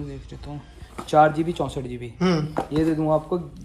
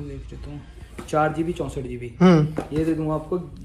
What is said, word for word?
देख लेता हूँ, चार जी बी चौसठ जी बी ये दे दूंगा आपको